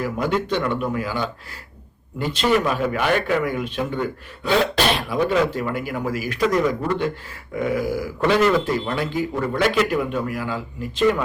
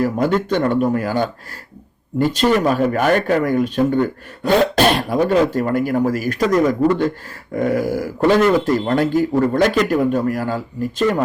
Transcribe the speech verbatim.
மதித்து நடந்தோமையானால் நிச்சயமாக வியாழக்கிழமைகள் சென்று நவகிரகத்தை வணங்கி நமது இஷ்ட தெய்வ குரு குலதெய்வத்தை வணங்கி ஒரு விளக்கேற்றி வந்தோமையானால் நிச்சயமாக